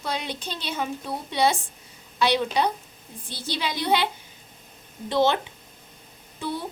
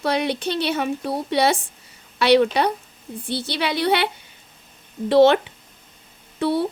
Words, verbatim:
पर लिखेंगे हम टू प्लस आयोटा जी की वैल्यू है, डॉट टू